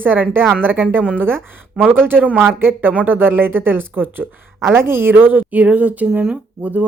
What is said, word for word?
చేశారంటే అందరికంటే ముందుగా మొలకల చెరువు మార్కెట్ టమాటో ధరలు అయితే తెలుసుకోవచ్చు. అలాగే ఈరోజు ఈరోజు వచ్చిందను బుధవారం